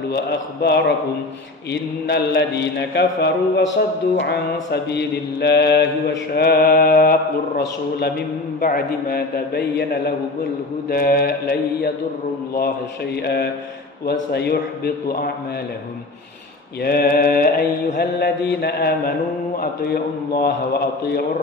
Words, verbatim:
وأخباركم إن الذين كفروا وصدوا عن سبيل الله وشاقوا الرسول من بعد ما تبين لهم الهدى لن يضروا الله شيئا وسيحبط أعمالهم يا أيها الذين آمنوا أطيعوا الله وأطيعوا